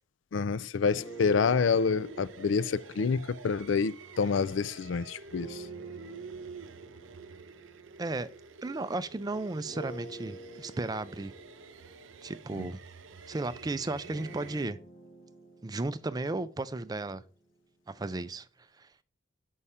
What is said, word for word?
Aham, você vai esperar ela abrir essa clínica para daí tomar as decisões, tipo isso. É, não, acho que não necessariamente esperar abrir. Tipo, sei lá, porque isso eu acho que a gente pode. Junto também eu posso ajudar ela a fazer isso.